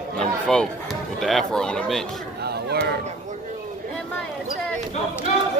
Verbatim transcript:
Number four with the afro on the bench. Oh, word.